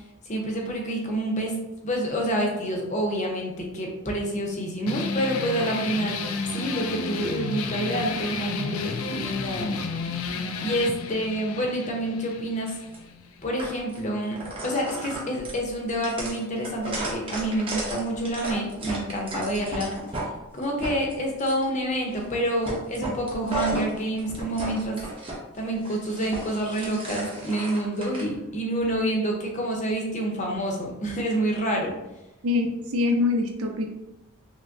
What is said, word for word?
siempre se pone que como un vestido, pues, o sea, vestidos obviamente que preciosísimos, pero pues a la final, sí, lo que tú nunca le das pena, no. Y este, bueno, y también, ¿qué opinas? Por ejemplo, o sea, es que es, es, es un debate muy interesante porque a mí me gusta mucho la Met, me encanta verla. Como que es todo un evento, pero es un poco Hunger Games, como mientras también suceden cosas re locas en el mundo y, y uno viendo que cómo se viste un famoso, es muy raro. Sí, sí, es muy distópico.